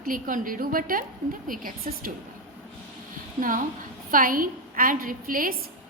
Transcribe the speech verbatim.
Click on redo button in the quick access toolbar. Now find and replace